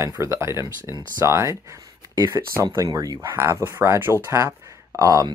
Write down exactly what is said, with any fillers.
for the items inside. If it's something where you have a fragile tap, um,